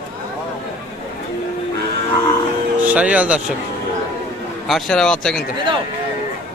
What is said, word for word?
শাহিওয়াল দর্শক, হাঁসেরা বাচ্চা কিন্তু